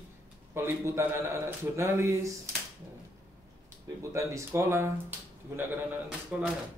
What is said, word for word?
peliputan anak-anak jurnalis, peliputan di sekolah, digunakan anak-anak di sekolah.